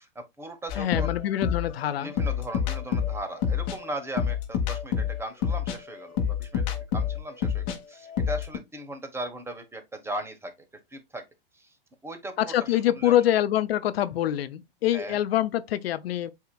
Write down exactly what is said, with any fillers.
আ পুরোটা হ্যাঁ, যখন মানে বিভিন্ন ধরনের ধারা। বিভিন্ন ধরন বিভিন্ন ধরনের ধারা। এরকম না যে আমি একটা দশ মিনিট একটা গান শুনলাম শেষ হয়ে গেল বা বিশ মিনিট একটা গান শুনলাম শেষ হয়ে গেল। এটা আসলে তিন ঘন্টা চার ঘন্টা ব্যাপী একটা জার্নি থাকে, একটা ট্রিপ থাকে। ওইটা আচ্ছা পুরোটা তো এই যে শুনলে পুরো যে আসলে অ্যালবামটার কথা বললেন, এই হ্যাঁ। অ্যালবামটা থেকে আপনি